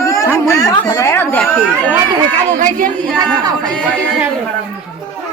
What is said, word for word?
দেখে